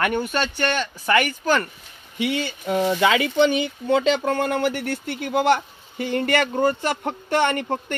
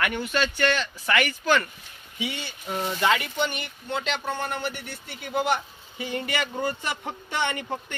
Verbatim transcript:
आणि ऊसाचे साईज पण ही जाडी पण ही मोठ्या प्रमाणामध्ये दिसते की बाबा ही इंडिया ग्रोथचा फक्त आणि फक्त